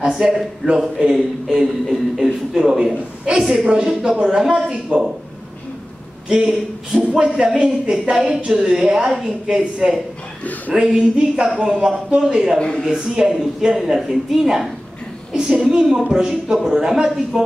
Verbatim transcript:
hacer lo, el, el, el, el futuro gobierno. Ese proyecto programático que supuestamente está hecho de alguien que se reivindica como actor de la burguesía industrial en la Argentina, es el mismo proyecto programático